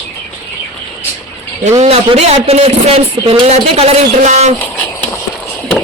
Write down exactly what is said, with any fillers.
எல்லா பொடியும் ஆட் பண்ணியாச்சு ஃப்ரெண்ட்ஸ். இப்போ எல்லாத்தையும் கலரி விட்டுலாம்.